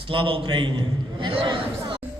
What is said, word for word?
Слава Україні!